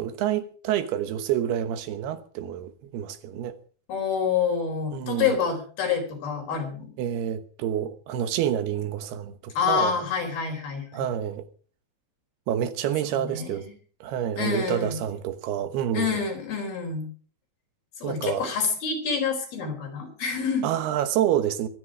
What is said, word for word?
歌いたいから女性羨ましいなって思いますけどね。おー、例えば誰とかあるの？えっと、あの、椎名林檎さんとああ、か、はいはいはいはい。はい。まあ、めっちゃメジそうャーですけど、ね。はい、うあの、宇多田さん。んとか、ううん、ん。うん。そうなんね。結構ハか、スキー系が好きなのかな？ああ、そうですね。